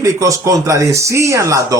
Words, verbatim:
contradecían la